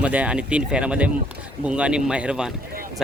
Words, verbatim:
मध्ये आणि तीन फेऱ्यामध्ये भुंगा आणि मेहरबान